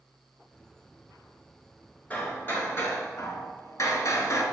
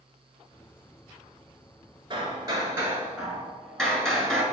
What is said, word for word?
(no speech)